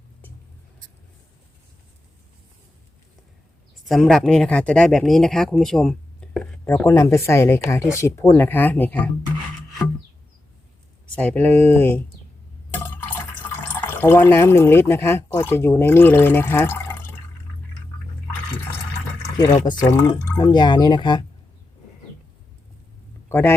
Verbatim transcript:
สำหรับนี่นะคะจะได้แบบนี้นะคะคุณผู้ชมเราก็นำไปใส่เลยค่ะที่ฉีดพ่นนะคะนี่ค่ะใส่ไปเลยเพราะว่าน้ำหนึ่งลิตรนะคะก็จะอยู่ในนี่เลยนะคะที่เราผสมน้ำยานี่นะคะก็ได้